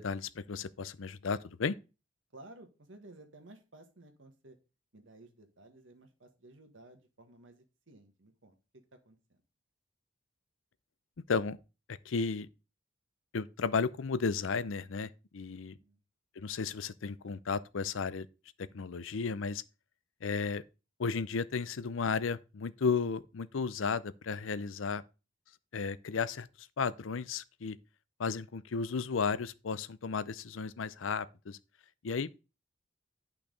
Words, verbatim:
detalhes para que você possa me ajudar, tudo bem? Claro, com certeza, é até mais fácil, né, quando você me dá aí os detalhes, é mais fácil de ajudar de forma mais eficiente. Me conta, o que está acontecendo? Então, é que eu trabalho como designer, né, e Uhum. eu não sei se você tem contato com essa área de tecnologia, mas, eh, hoje em dia tem sido uma área muito muito ousada para realizar, eh, criar certos padrões que fazem com que os usuários possam tomar decisões mais rápidas. E aí